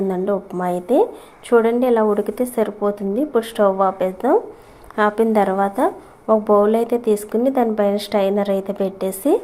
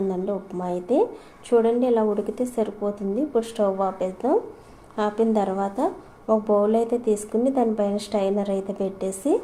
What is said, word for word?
ఉందండి ఉప్మా అయితే చూడండి ఇలా ఉడికితే సరిపోతుంది. ఇప్పుడు స్టవ్ ఆపేద్దాం. ఆపిన తర్వాత ఒక బౌల్ అయితే తీసుకుని దానిపైన స్ట్రైనర్ అయితే పెట్టేసి